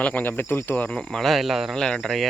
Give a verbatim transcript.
அதனால் கொஞ்சம் அப்படியே துளுத்து வரணும். மழை இல்லாதனால ட்ரையாக